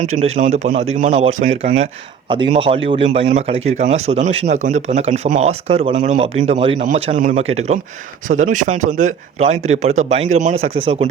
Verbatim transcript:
ஜென்ரேஷனில் வந்து பார்த்தீங்கன்னா அதிகமான அவார்ட்ஸ் வாங்கியிருக்காங்க, அதிகமாக ஹாலிவுட்லையும் பயங்கரமாக கலக்கியிருக்காங்க. ஸோ தனுஷ்னாக்கு வந்து பார்த்தீங்கன்னா கன்ஃபார்மாக ஆஸ்கார் வழங்கணும் அப்படின்ற மாதிரி நம்ம சேனல் மூலமாக கேட்டுக்கிறோம். ஸோ தனுஷ் ஃபேன்ஸ் வந்து ராயன் த்ரீ படத்தை பயங்கரமான சக்ஸஸாக கொண்டு